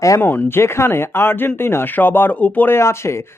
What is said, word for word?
এমন যেখানে আর্জেন্টিনা সবার উপরে আছে